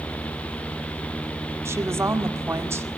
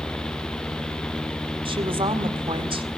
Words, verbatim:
She was on the point.